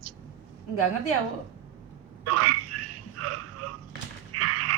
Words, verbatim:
Nggak ngerti aku.